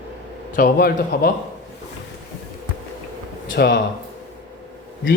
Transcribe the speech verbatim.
자, 오버할 때 봐봐. 자,